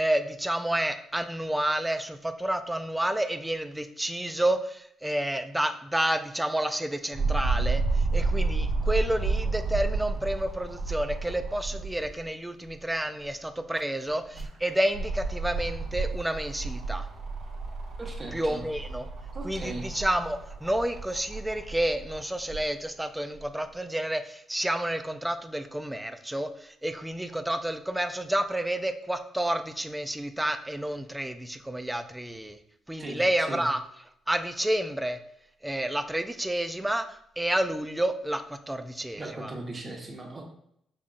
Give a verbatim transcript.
eh, diciamo è annuale, sul fatturato annuale e viene deciso eh, da, da diciamo la sede centrale, e quindi quello lì determina un premio produzione che le posso dire che negli ultimi tre anni è stato preso ed è indicativamente una mensilità. Perfetto. Più o meno. Okay. Quindi diciamo, noi consideri che, non so se lei è già stato in un contratto del genere, siamo nel contratto del commercio, e quindi il contratto del commercio già prevede quattordici mensilità e non tredici come gli altri. Quindi sì, lei sì. avrà a dicembre eh, la tredicesima e a luglio la quattordicesima. La quattordicesima, no?